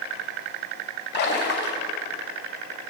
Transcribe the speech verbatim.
(no speech)